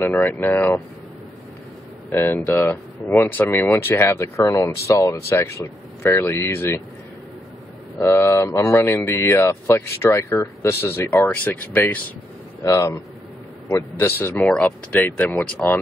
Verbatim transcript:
right now, and uh, once I mean once you have the kernel installed, it's actually fairly easy. um, I'm running the uh, Flex Striker. This is the R six base. Um, what this is more up to date than what's on